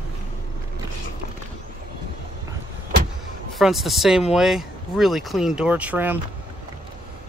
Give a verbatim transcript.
Front's the same way, really clean door trim.